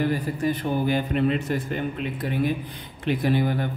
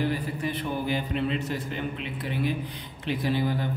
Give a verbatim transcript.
देख सकते हैं शो हो गया फ्रेम रेट। तो इस पर हम क्लिक करेंगे। क्लिक करने के बाद आप